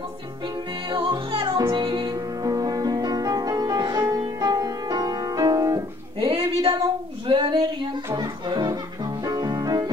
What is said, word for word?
On s'est filmé au ralenti. Évidemment, je n'ai rien contre eux.